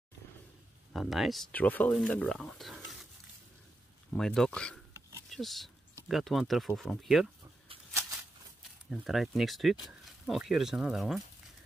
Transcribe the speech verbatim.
A nice truffle in the ground. My dog just got one truffle from here, and right next to it, oh, here is another one.